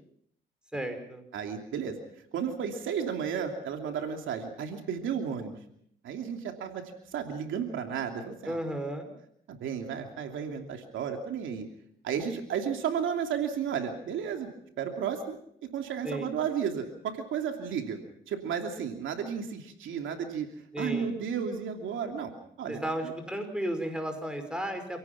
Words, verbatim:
Certo. Aí, beleza. Quando foi seis da manhã, elas mandaram mensagem: "A gente perdeu o ônibus". Aí a gente já estava, tipo, sabe, ligando pra nada. Falei assim: "Ah, Aham. tá bem, vai vai vai inventar história, tô nem aí". Aí a gente aí a gente só mandou uma mensagem assim: "Olha, beleza, espera o próximo e quando chegar em Salvador Sim, avisa. Qualquer coisa liga". Tipo, mas assim, nada de insistir, nada de: "Ai meu sim. Deus, e agora?". Não, Vocês olha. estavam, tipo, tranquilos em relação a isso. "Ai, se